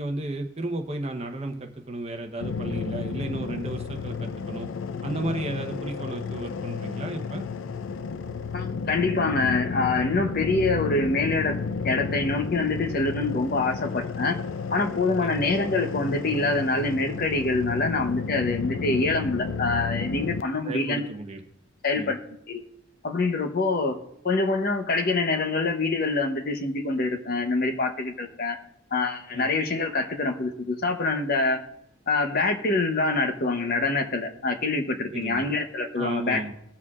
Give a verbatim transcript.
வந்து திரும்ப போய் நான் நடனம் கத்துக்கணும் வேற ஏதாவது பள்ளியில, இல்ல இன்னும் ஒரு ரெண்டு வருஷத்துல கத்துக்கணும். அந்த மாரி ஏதாவது குறிக்கோள் வச்சு ஒர்க் பண்றீங்களா இப்ப? ஆ கண்டிப்பாங்க. அ இன்னும் பெரிய ஒரு மேலிட இடத்தை நோக்கி வந்துட்டு செல்லணும்னு ரொம்ப ஆசைப்பட்டேன். ஆனா போதுமான நேரங்கள் இப்ப வந்துட்டு இல்லாதனால, நெருக்கடிகள்னால நான் வந்துட்டு அத வந்துட்டு இயல முடில. அ எதையுமே பண்ண முடியலன்னு செயல்படுத்த முடியும். ம். செயல்படுத்த முடியல. அப்படின்றப்போ கொஞ்சம் கொஞ்சம் கிடைக்கிற நேரங்கள்ல வீடுகள்ல வந்துட்டு செஞ்சு கொண்டு இருக்கேன். இந்த மாரி பார்த்துக்கிட்டு இருக்கேன். ஆ ம். நெறைய விஷயங்கள் கத்துக்கிறேன் புதுசு புதுசா. அப்புறம் இந்த அ பேட்டில்லாம் நடத்துவாங்க நடனத்துல. அ கேள்விப்பட்டிருப்பீங்க. சரிங்க. ஆங்கிலத்துல சொல்லுவாங்க ஆமா. பேட்